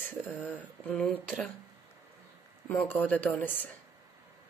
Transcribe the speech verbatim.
unutra mogao da donese.